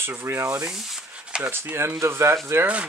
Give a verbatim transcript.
of reality. That's the end of that there.